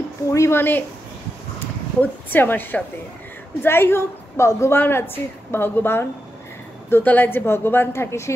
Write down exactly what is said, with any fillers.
পরিমাণে হচ্ছে আমার সাথে। যাই হোক, ভগবান আছে, ভগবান দোতলায় যে ভগবান থাকে সেই